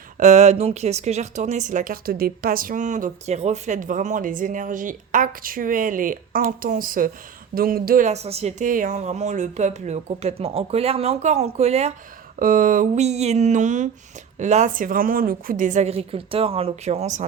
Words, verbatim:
Euh, donc ce que j'ai retourné, c'est la carte des passions, donc qui reflète vraiment les énergies actuelles et intenses donc de la société, hein, vraiment le peuple complètement en colère, mais encore en colère, euh, oui et non. Là, c'est vraiment le coup des agriculteurs, en l'occurrence, hein,